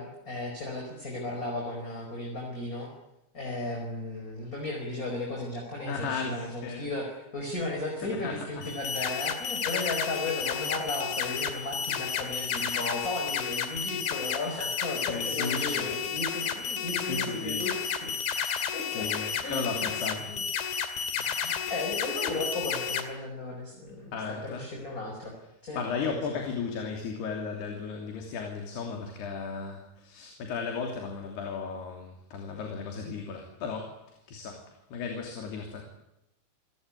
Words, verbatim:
eh, c'era una tizia che parlava con, con il bambino, ehm, il bambino mi diceva delle cose in giapponese, Ah, uscivano i sì. sottotitoli, uscivano i sottotitoli scritti per te, però in realtà poi quando parlava stavi dicendo fatti giapponesi, tipo Tony, Fujitsu, Sì, quello l'ho apprezzato. Eh, e poi dopo Ah, sta per ecco. uscirne un altro. Sì, Guarda, io ho poca sì. fiducia nei sequel del- di questi anni, insomma, perché metà delle volte fanno davvero, fanno davvero delle cose ridicole. Però, chissà, magari questo sarà divertente.